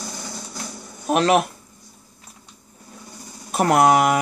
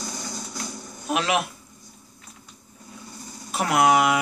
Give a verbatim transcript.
Oh no. Come on.